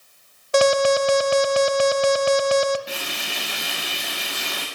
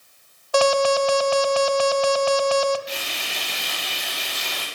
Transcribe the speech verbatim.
(no speech)